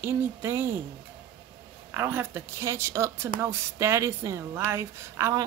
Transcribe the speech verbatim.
anything. I don't have to catch up to no status in life. I don't